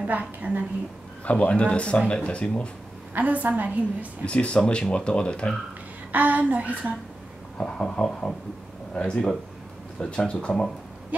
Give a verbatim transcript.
back, and then he... How about under the sunlight? Does he move? Under the sunlight, he moves, yeah. Is he submerged in water all the time? Uh, no, he's not. How, how, how, how has he got the chance to come up?